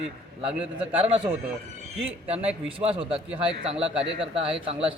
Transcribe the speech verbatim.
लागले त्याचं कारण असं होतं की त्यांना एक विश्वास होता की हा एक चांगला कार्यकर्ता आहे, चांगला